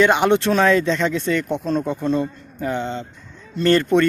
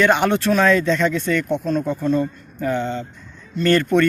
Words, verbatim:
এর আলোচনায় দেখা গেছে কখনো কখনো মেয়ের পরি